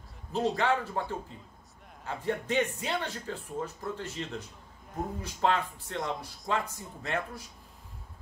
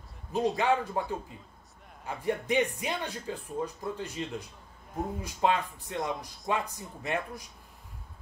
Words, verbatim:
no lugar onde bateu o pico, havia dezenas de pessoas protegidas por um espaço de, sei lá, uns quatro, cinco metros,